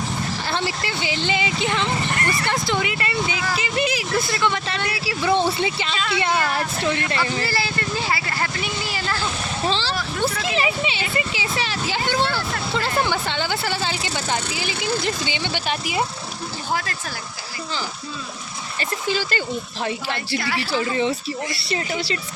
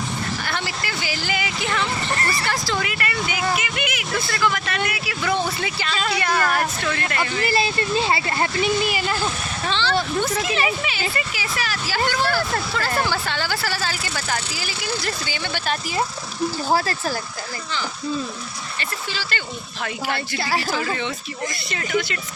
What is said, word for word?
हम इतने वेले हैं कि हम उसका स्टोरी टाइम देख के भी एक दूसरे को बताते हैं कि ब्रो उसने क्या किया आज स्टोरी टाइम में। अपनी लाइफ इतनी हैपनिंग नहीं है ना। हाँ, उसकी लाइफ में ऐसे कैसे आती है, या फिर वो थोड़ा सा मसाला वसाला डाल के बताती है, लेकिन जिस वे में बताती है बहुत अच्छा लगता है। हाँ, ऐसे फील होता है ओ भाई क्या जिंदगी चल रही है उसकी, ओ शिट ओ शिट।